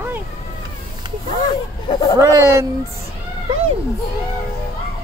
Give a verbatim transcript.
Hi. Hi. Friends. Friends.